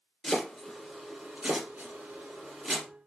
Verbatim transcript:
(no speech)